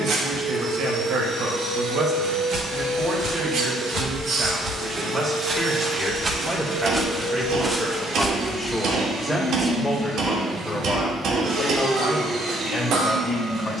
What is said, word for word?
They were standing very close, was west of it. And then towards the year that moved south, which is less experienced here, might have passed with a great long circle along the shore. Zach smoldered along for a while. And uh, we